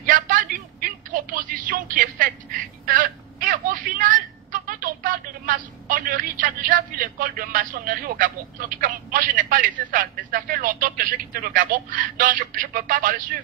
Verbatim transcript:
Il n'y a pas d'une une proposition qui est faite. Euh, et au final, quand on parle de maçonnerie, tu as déjà vu l'école de maçonnerie au Gabon. En tout cas, moi, je n'ai pas laissé ça. Ça fait longtemps que j'ai quitté le Gabon, donc je ne peux pas parler sur